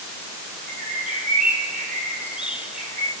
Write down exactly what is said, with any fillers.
(no speech)